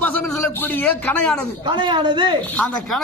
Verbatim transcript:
பசங்க சொல்லக்கூடிய கணையானது கணையானது அந்த கணை